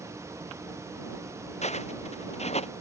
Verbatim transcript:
(no speech)